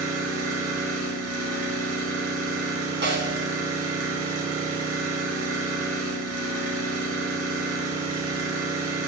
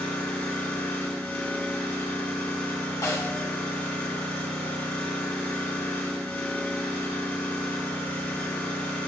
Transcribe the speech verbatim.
(no speech)